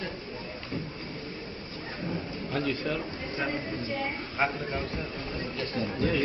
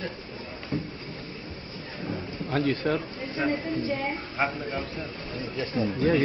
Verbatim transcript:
हाँ जी सर, हाथ लगाओ सर।